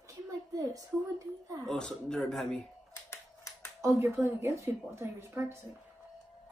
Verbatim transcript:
Game like this. Who would do that? Oh, so they're right behind me. Oh, you're playing against people. I thought you were just practicing.